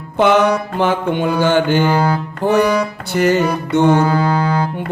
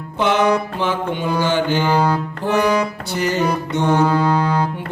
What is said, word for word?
পা মা কোমল গা রে হয়েছে দূর।